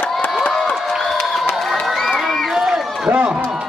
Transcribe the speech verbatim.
자.